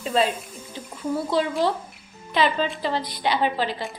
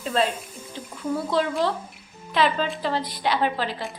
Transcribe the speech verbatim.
এবার একটু ঘুমো করবো, তারপর তোমাদের সাথে আবার পরে কথা।